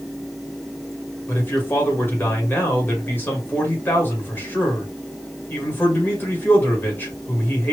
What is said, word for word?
But if your father were to die now, there'd be some forty thousand for sure. Even for Dmitri Fyodorovich, whom he hated.